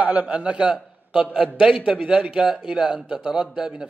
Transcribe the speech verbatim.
أعلم أنك قد أديت بذلك إلى أن تتردى بنفسك.